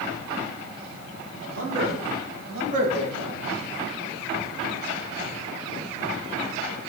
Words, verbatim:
Number, number there.